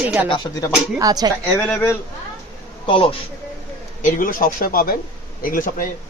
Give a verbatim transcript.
ঠিক আছে কাঁসার দুইটা পাখি আচ্ছা अवेलेबल কলস এগুলো সবসময় পাবেন এগুলো সব